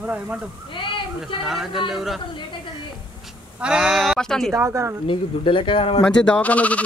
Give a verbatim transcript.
మంచి దవాఖాన మంచి దవాఖానలో